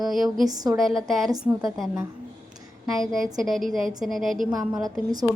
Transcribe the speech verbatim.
योगेश सोडायला तयारच नव्हता त्यांना. नाही जायचं डॅडी, जायचं नाही डॅडी, मग आम्हाला तुम्ही सोड